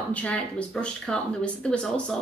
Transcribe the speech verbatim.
cotton chair, there was brushed cotton, there was there was all sorts.